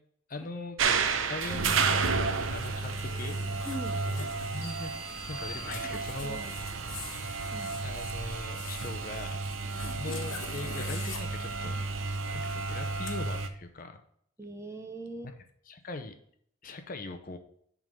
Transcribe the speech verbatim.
あの、あれを見て、買ってて、うん、なんか出てこないんですけど、その、うん、あの、人が、の映画、大体なんかちょっと、ブラッディオーバーというか、えー、なんか社会、社会をこう、